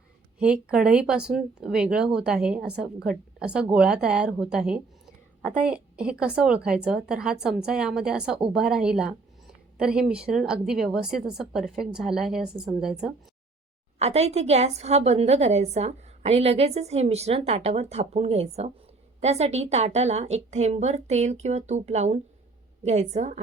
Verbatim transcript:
हे कढईपासून वेगळं होत आहे, असं घट असा गोळा तयार होत आहे. आता हे कसं ओळखायचं, तर हा चमचा यामध्ये असा उभा राहिला तर हे मिश्रण अगदी व्यवस्थित असं परफेक्ट झालं आहे असं समजायचं. आता इथे गॅस हा बंद करायचा आणि लगेचच हे मिश्रण ताटावर थापून घ्यायचं. त्यासाठी ताटाला एक थेंबभर तेल किंवा तूप लावून घ्यायचं